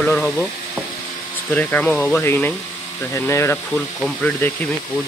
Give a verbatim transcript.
colour हम spray काम हम है ना तो हेने फुल कंप्लीट देखी को